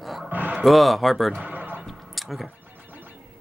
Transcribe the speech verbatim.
Ugh, heartburn. Okay.